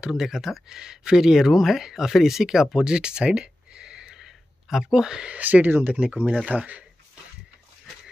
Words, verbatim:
Bathroom देखा था, फिर ये रूम है और फिर इसी के अपोजिट साइड आपको सिटी रूम देखने को मिला था।